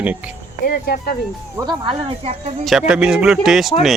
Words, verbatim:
এটা চ্যাপ্টা বিনস, ওটা ভালো না চ্যাপ্টা বিনস। চ্যাপ্টা বিনস গুলো টেস্ট নেই।